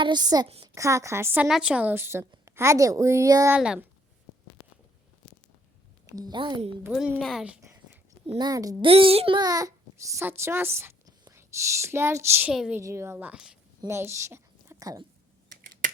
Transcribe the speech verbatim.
Arısı kalkar sana çalışsın. Hadi uyuyalım. Lan bunlar nerede? Saçma işler çeviriyorlar. Neyse bakalım.